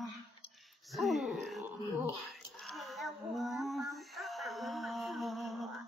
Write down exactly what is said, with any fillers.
嗯，我帮爸爸妈妈